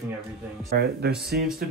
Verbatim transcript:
everything. All right, there seems to